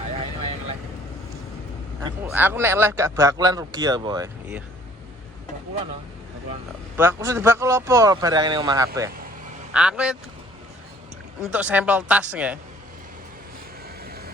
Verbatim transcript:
Aku aku nek live gak bakulan rugi ya, boy. Iya. Bakulan no? Bakulan. Bakul sing dibakul apa barang ning omah kabeh. Aku untuk sampel tas nggih.